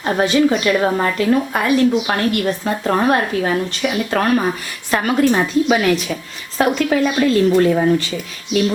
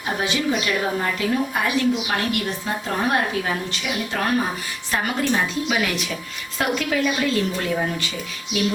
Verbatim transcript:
આ વજન ઘટાડવા માટેનું આ લીંબુ પાણી દિવસમાં ત્રણ વાર પીવાનું છે અને ત્રણમાં સામગ્રીમાંથી બને છે. સૌથી પહેલાં આપણે લીંબુ લેવાનું છે. લીંબુ